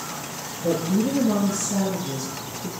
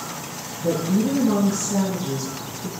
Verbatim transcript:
But even among savages,